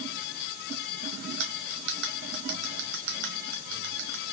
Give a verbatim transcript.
(no speech)